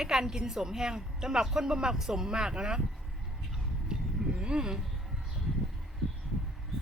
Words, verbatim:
การกินสมแห้งสำหรับคนบ่มักสมมากนะ